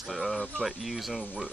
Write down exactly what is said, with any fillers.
to uh, play using with